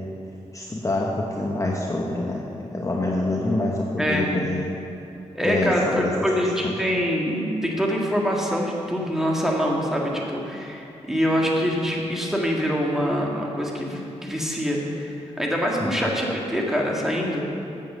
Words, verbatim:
estudar um pouquinho mais sobre, né, ela me ajuda demais a poder É. ver, É, eh, cara, pior que certas hoje a gente questões. tem tem toda a informação de tudo na nossa mão, sabe, tipo, e eu acho que a gente isso também virou uma uma coisa que vi que vicia. Ainda mais com o Uhum. ChatGPT, cara, saindo.